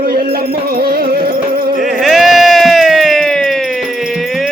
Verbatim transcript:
ఎల్లమ్మో